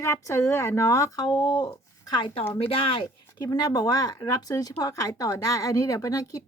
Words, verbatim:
รับซื้ออ่ะเนาะเขาขายต่อไม่ได้ที่ป้านาบอกว่ารับซื้อเฉพาะขายต่อได้อันนี้เดี๋ยวป้านาคิด